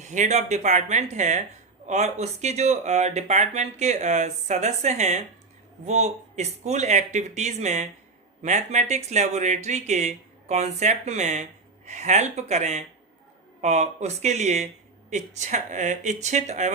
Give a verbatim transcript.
head of department है और उसके जो डिपार्टमेंट के सदस्य हैं वो स्कूल एक्टिविटीज़ में मैथमेटिक्स लेबोरेटरी के कॉन्सेप्ट में हेल्प करें और उसके लिए इच्छा इच्छित